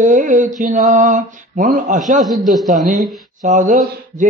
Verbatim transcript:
म्हणून अशा सिद्धस्थानी साधक जे